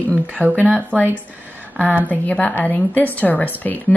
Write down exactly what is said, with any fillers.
and coconut flakes. I'm thinking about adding this to a recipe.